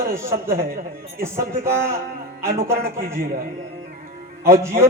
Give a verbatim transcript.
शब्द है, इस शब्द का अनुकरण कीजिएगा और जीवन